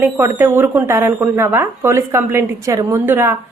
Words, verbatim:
కొడితే ఊరుకుంటారనుకుంటున్నావా? Police complaint ఇచ్చారు, ముందు రా.